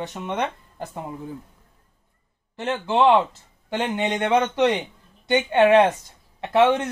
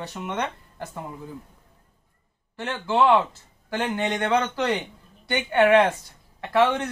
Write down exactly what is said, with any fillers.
question मदे इस्तेमाल करिम তাহলে গো আউট তাহলে নেলি দেবার তো টেক এ রেস্ট